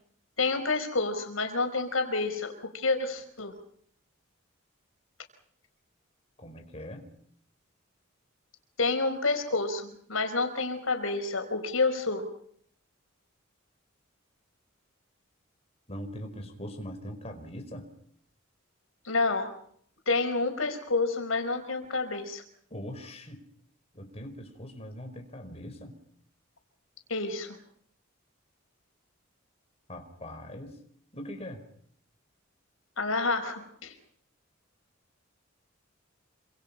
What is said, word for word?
Tenho pescoço, mas não tenho cabeça. O que eu sou? Como é que é? Tenho um pescoço, mas não tenho cabeça. O que eu sou? Não tenho pescoço, mas tenho cabeça? Não. Tenho um pescoço, mas não tenho cabeça. Oxe, eu tenho pescoço, mas não tenho cabeça? Isso. Rapaz, do que que é? A garrafa.